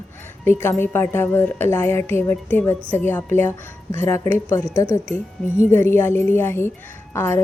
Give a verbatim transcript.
रिकामी पाठावर लाया ठेवत ठेवत सगळे आपल्या घराकडे परतत होते. मीही घरी आलेली आहे. आर